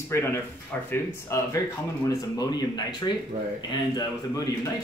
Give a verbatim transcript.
sprayed on our, our foods. Uh, a very common one is ammonium nitrate. Right. And uh, with ammonium nitrate,